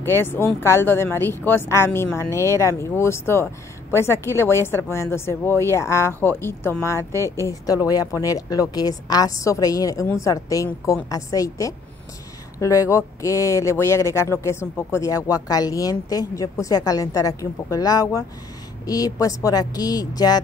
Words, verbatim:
que es un caldo de mariscos a mi manera, a mi gusto. Pues aquí le voy a estar poniendo cebolla, ajo y tomate. Esto lo voy a poner lo que es a sofreír en un sartén con aceite. Luego que le voy a agregar lo que es un poco de agua caliente. Yo puse a calentar aquí un poco el agua. Y pues por aquí ya